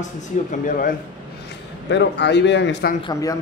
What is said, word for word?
Más sencillo cambiarlo a él. Pero ahí vean, están cambiando